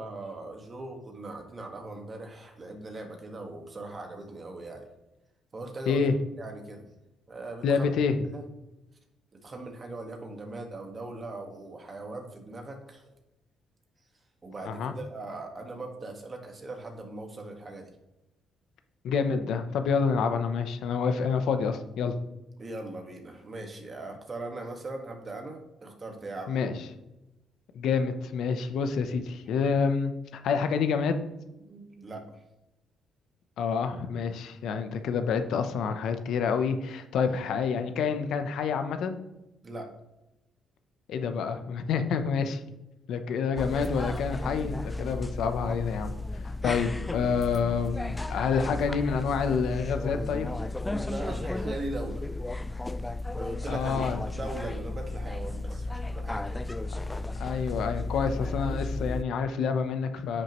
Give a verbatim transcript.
آه، جو كنا قاعدين على القهوة امبارح، لعبنا لعبة كده وبصراحة عجبتني أوي يعني. فقلت أجي أقول لك ايه؟ يعني كده. آه، لعبة بتخمن ايه؟ حاجة. بتخمن حاجة وليكن جماد أو دولة أو حيوان في دماغك. وبعد كده اها. آه، أنا ببدأ أسألك أسئلة لحد ما أوصل للحاجة دي. جامد ده. طب يلا نلعب، انا ماشي، انا واقف، انا فاضي اصلا، يلا. يلا بينا، ماشي. أختار أنا مثلا، هبدأ أنا. اخترت يا عم. ماشي. جامد، ماشي. بص يا سيدي، أم، هل الحاجة دي جماد؟ لا. اه ماشي، يعني انت كده بعدت اصلا عن حاجات كتيرة قوي. طيب ح- يعني كائن كان حي عامة؟ لا. ايه ده بقى؟ ماشي. لا كده جماد ولا كائن حي، انت كده بتصعبها علينا يا عم. طيب أم، هل الحاجة دي من انواع الغازات؟ طيب. مش مش هتلاقي دولة. أنا قلت لك اه. هتبقى دولة لنبات لحيوان بس مش هتبقى حاجة. ايوه ايوه كويس، اصل انا لسه يعني عارف اللعبه منك.